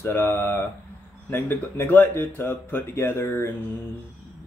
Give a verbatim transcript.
that uh, neg neglected to put together and